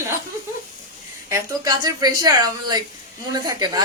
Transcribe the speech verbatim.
এত কাজের প্রেশার আমি লাইক মনে থাকে না।